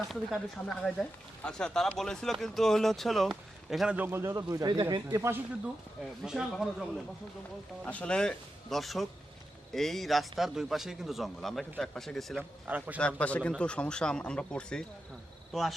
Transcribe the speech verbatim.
রাস্তা থেকে আগে সামনে আগায় যায়। আচ্ছা তারা বলেছিল কিন্তু হলো হচ্ছিল এখানে জঙ্গল যেহেতু দুইটা এই দেখেন এই পাশে কিন্তু বিশাল ঘন জঙ্গল। আসলে দর্শক এই রাস্তার দুই পাশেই কিন্তু জঙ্গল। আমরা কিন্তু এক পাশে গেছিলাম আর এক পাশে এক পাশে কিন্তু সমস্যা আমরা পড়ছি। তো